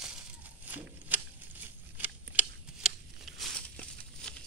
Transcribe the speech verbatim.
(no speech)